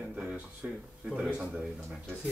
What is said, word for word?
Gente, sí, sí, interesante ahí también. Sí. Sí.